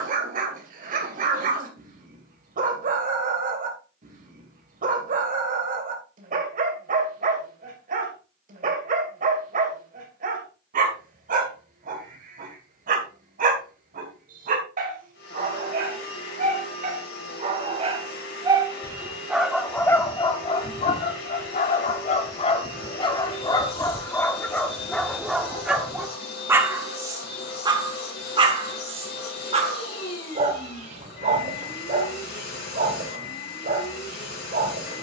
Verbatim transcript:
(no speech)